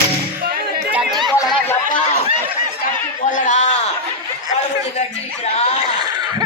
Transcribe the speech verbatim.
சட்டி போலடா சப்பா சட்டி போலடா கழுவுக்கு கடிச்சிருச்சுடா